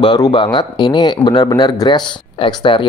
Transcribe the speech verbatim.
Baru banget, ini benar-benar grass eksterior.